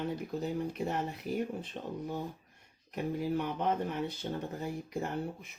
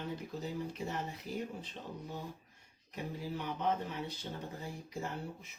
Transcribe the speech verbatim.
انا بيكم دايما كده على خير، وان شاء الله مكملين مع بعض. معلش انا بتغيب كده عنكم شويه.